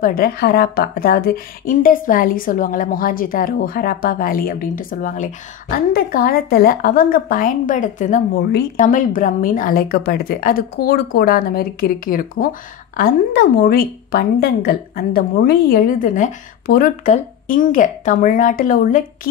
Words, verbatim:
படுற ஹராப்பா, அதாவது இண்டஸ் வேலி சொல்லுவாங்களே, மொஹஞ்சதாரோ ஹராப்பா வேலி அப்படின்ட்டு சொல்லுவாங்களே, அந்த காலத்தில் அவங்க பயன்படுத்தின மொழி தமிழ் பிரம்மின்னு அழைக்கப்படுது. அது கோடு கோடாக அந்த மாதிரி கிறுக்கி இருக்கும். அந்த மொழி பண்டங்கள், அந்த மொழி எழுதின பொருட்கள் இங்கே தமிழ்நாட்டில் உள்ள